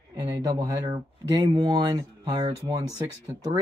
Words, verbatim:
in a doubleheader. Game one, Pirates won six to three.